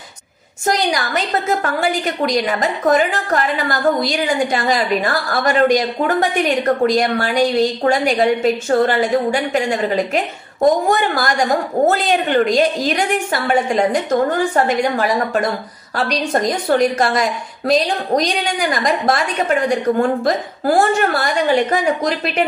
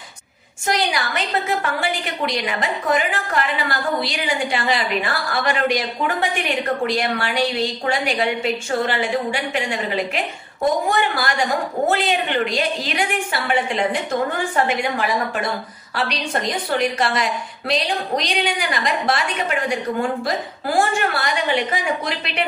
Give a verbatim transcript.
So இந்த அமைப்புக்கு பங்களிக்கக்கூடிய நபர் கொரோனா காரணமாக உயிரிழந்துட்டாங்க அப்படின்னா அவருடைய குடும்பத்தில் இருக்கக்கூடிய மனைவி, குழந்தைகள், பெற்றோர் அல்லது உடன் பிறந்தவர்களுக்கு ஒவ்வொரு மாதமும் ஊழியர்களுடைய இறுதி சம்பளத்தில இருந்து தொண்ணூறு சதவீதம் வழங்கப்படும் அப்படின்னு சொல்லியும் சொல்லியிருக்காங்க. மேலும் உயிரிழந்த நபர் பாதிக்கப்படுவதற்கு முன்பு மூன்று மாதங்களுக்கு அந்த குறிப்பிட்ட